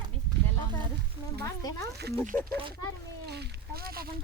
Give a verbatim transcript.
ఎలా ఉన్నారు?